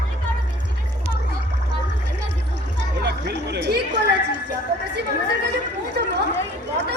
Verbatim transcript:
ঠিক বলেছিস, যত বেশি মানুষের কাছে পৌঁছাবো